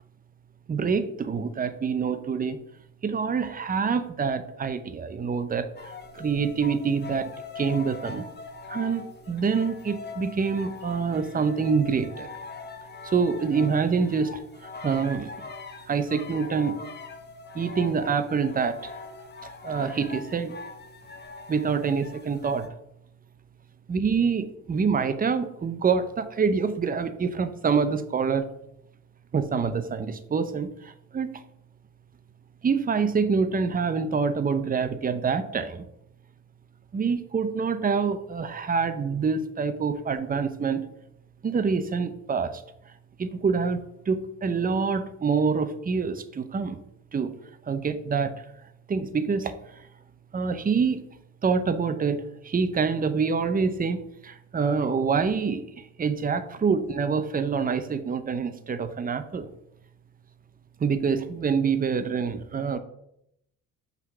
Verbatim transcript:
breakthrough that we know today, it all have that idea, you know, that creativity that came with them, and then it became uh, something greater. So imagine just um, Isaac Newton eating the apple that uh, hit his head without any second thought. We we might have got the idea of gravity from some other scholar or some other scientist person, but if Isaac Newton hadn't thought about gravity at that time, we could not have uh, had this type of advancement in the recent past. It could have took a lot more of years to come to uh, get that things, because uh, he thought about it. He kind of, we always say, uh, why a jackfruit never fell on Isaac Newton instead of an apple, because when we were in uh,